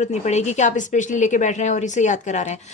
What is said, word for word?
नहीं पड़ेगी कि आप स्पेशली लेके बैठ रहे हैं और इसे याद करा रहे हैं।